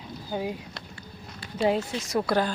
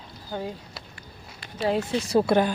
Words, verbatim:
હવે જાય છે છોકરા